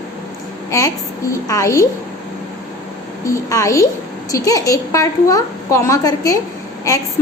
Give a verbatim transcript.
x ई आई ई आई, ठीक है, एक पार्ट हुआ, कॉमा करके एक्स